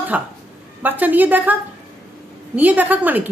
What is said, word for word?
বাচ্চা নিয়ে দেখাক, নিয়ে দেখাক মানে কি?